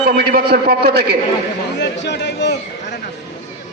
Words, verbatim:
committee বক্সের পক্ষ থেকে